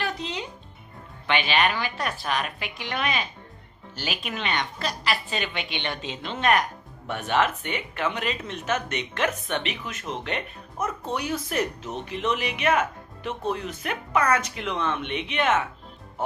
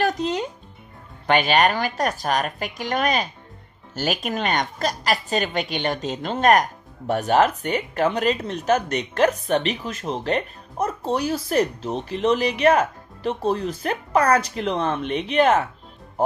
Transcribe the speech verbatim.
होती है? बाजार में तो सौ रुपए किलो है, लेकिन मैं आपको अस्सी रुपए किलो दे दूंगा। बाजार से कम रेट मिलता देखकर सभी खुश हो गए और कोई उससे दो किलो ले गया तो कोई उससे पाँच किलो आम ले गया।